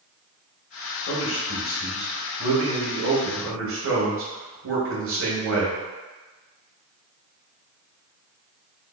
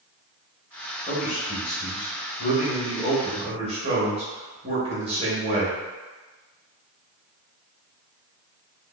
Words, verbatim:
Other species, living in the open under stones, work in the same way.